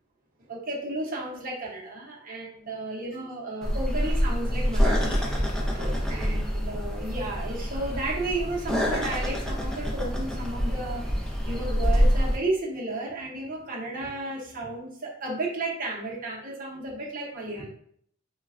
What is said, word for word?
Okay, Tulu sounds like Kannada, and uh, you know, uh, Konkani sounds like Marathi. And uh, yeah, so that way, you know, some of the dialects, some of the tones, some of the you know words are very similar, and you know, Kannada sounds a bit like Tamil. Tamil sounds a bit like Malayalam.